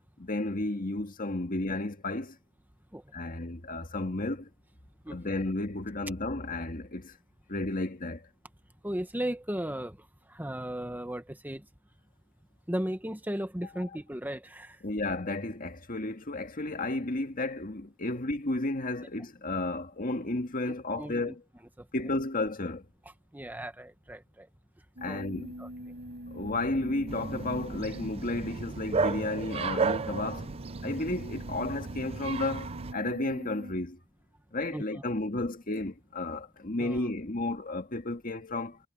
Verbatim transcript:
Then we use some biryani spice Okay. and uh, some milk. Mhm. Then we put it on dum, and it's ready like that. Oh, it's like uh, uh, what to say? It's the making style of different people, right? Yeah, that is actually true. Actually, I believe that every cuisine has its uh, own influence Its of own their influence of yeah. people's culture. Yeah, right, right, right. Totally, And totally. while we talk about like Mughlai dishes like biryani or even kebabs, I believe it all has came from the Arabian countries, right? Like the Mhm. Mughals came, uh, Mm. many more uh, people came from